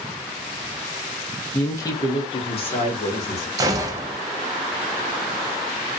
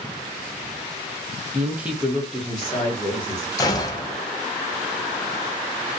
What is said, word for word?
The innkeeper looked at her sideways as